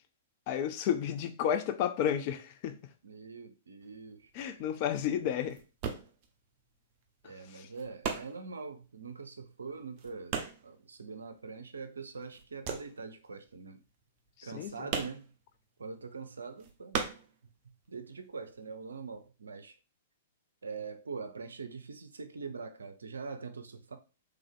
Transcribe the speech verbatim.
Aí eu subi de costa pra prancha. Meu Deus. Não fazia ideia. É, mas é, é normal. Eu nunca surfou, nunca subi numa prancha e a pessoa acha que é pra deitar de costa mesmo. Cansado, sim, sim. Né? Quando eu tô cansado, eu deito de costa, né? É o normal. Mas, é, pô, a prancha é difícil de se equilibrar, cara. Tu já tentou surfar?